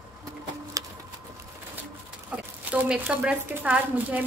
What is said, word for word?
okay, तो makeup brush के साथ मुझे